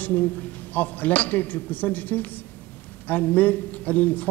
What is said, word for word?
of elected representatives and make an informed